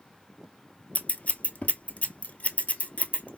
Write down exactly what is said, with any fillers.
(no speech)